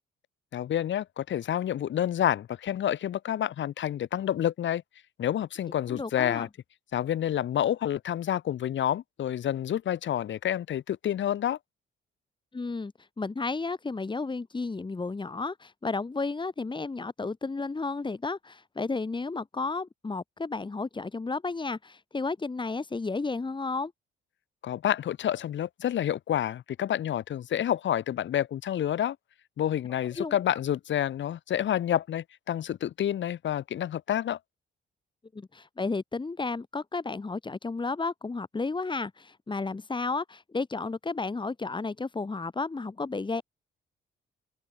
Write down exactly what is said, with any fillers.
Giáo viên nhé, có thể giao nhiệm vụ đơn giản và khen ngợi khi mà các bạn hoàn thành để tăng động lực này. Nếu mà học sinh Vậy còn cũng rụt được á. rè thì giáo viên nên làm mẫu hoặc là tham gia cùng với nhóm rồi dần rút vai trò để các em thấy tự tin hơn đó. Ừm, mình thấy á, khi mà giáo viên chia nhiệm vụ nhỏ và động viên á, thì mấy em nhỏ tự tin lên hơn thiệt á. Vậy thì nếu mà có một cái bạn hỗ trợ trong lớp á nha, thì quá trình này á, sẽ dễ dàng hơn không? Có bạn hỗ trợ trong lớp rất là hiệu quả vì các bạn nhỏ thường dễ học hỏi từ bạn bè cùng trang lứa đó. Mô hình này giúp các Luôn. bạn rụt rè nó dễ hòa nhập này, tăng sự tự tin này và kỹ năng hợp tác đó. Ừm, vậy thì tính ra có cái bạn hỗ trợ trong lớp á, cũng hợp lý quá ha. Mà làm sao á, để chọn được cái bạn hỗ trợ này cho phù hợp á, mà không có bị gây